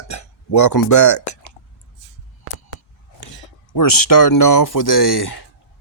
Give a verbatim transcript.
Welcome back. We're starting off with a